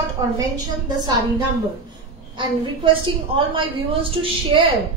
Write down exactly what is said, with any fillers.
or mention the sari number, and requesting all my viewers to share